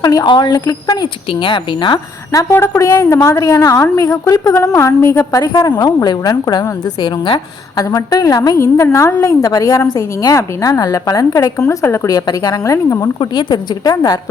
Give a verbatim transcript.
பண்ணி ஆல்னு கிளிக் பண்ணி வச்சுக்கிட்டீங்க அப்படின்னா நான் போடக்கூடிய இந்த மாதிரியான ஆன்மீக குறிப்புகளும் ஆன்மீக பரிகாரங்களும் உங்களை உடனுக்குடன் வந்து சேருங்க. அது மட்டும் இல்லாமல் இந்த நாளில் இந்த பரிகாரம் செய்தீங்க அப்படின்னா நல்ல பலன் கிடைக்கும்னு சொல்லக்கூடிய பரிகாரங்களை நீங்கள் முன்கூட்டியே தெரிஞ்சுக்கிட்டு அந்த